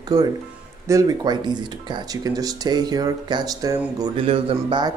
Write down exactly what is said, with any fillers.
good, they'll be quite easy to catch. You can just stay here, catch them, go deliver them back,